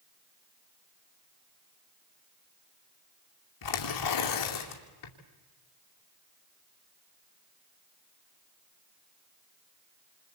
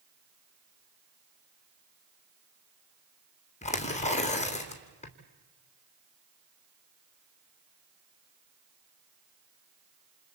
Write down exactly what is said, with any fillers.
(no speech)